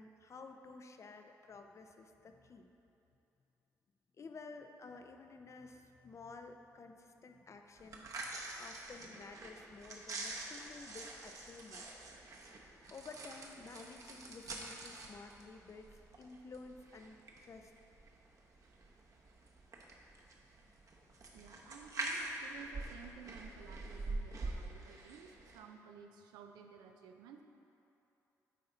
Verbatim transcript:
how to share progress is the key. Even, uh, even in a small, consistent action often matters more than a single big achievement. Over time, managing visibility smartly builds influence and trust. Yeah, and I experienced the same thing when collaborating with my colleagues. Some colleagues shouted their achievements,